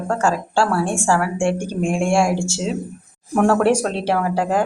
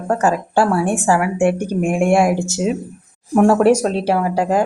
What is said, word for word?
இப்போ கரெக்டாக மணி செவன் தேர்ட்டிக்கு மேலேயே ஆகிடுச்சு. முன்னக்கூடயே சொல்லிட்டேன் அவங்ககிட்ட,